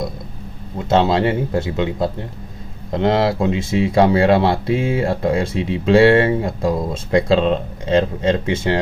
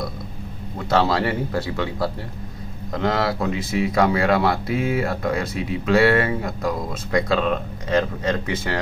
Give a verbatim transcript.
utamanya nih versi berlipatnya, karena kondisi kamera mati atau L C D blank atau speaker air, airpiece-nya